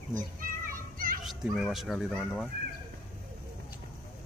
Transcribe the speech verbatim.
Nih, istimewa sekali teman-teman.